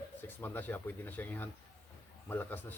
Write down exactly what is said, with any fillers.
six months na siya, pwede na siyang i-hunt. Malakas na